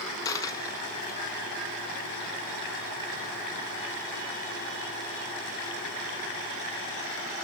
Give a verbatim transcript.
(no speech)